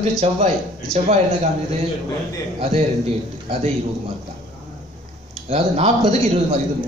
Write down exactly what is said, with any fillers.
செவ்வாய் செவ்வாய் என்ன காமிக்குது? அதே ரெண்டு எட்டு, அதே இருபது மார்க் தான். அதாவது நாற்பதுக்கு இருபது மார்க். இது